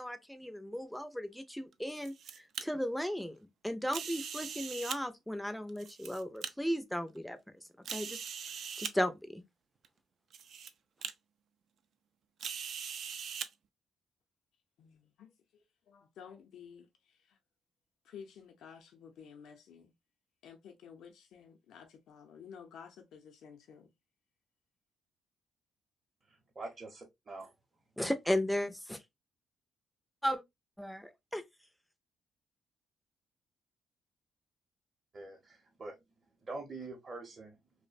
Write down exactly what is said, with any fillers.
I can't even move over to get you in to the lane. And don't be flicking me off when I don't let you over. Please don't be that person, okay? Just, just don't be. Don't be preaching the gospel or being messy and picking which sin not to follow. You know, gossip is a sin too. What just no. And there's oh, yeah, but don't be a person